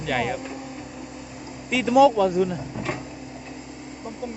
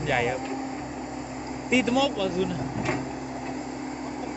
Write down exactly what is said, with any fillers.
ใหญ่ครับตีตะมกว่าซุน